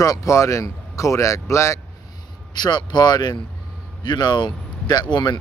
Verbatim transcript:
Trump pardoned Kodak Black. Trump pardoned, you know, that woman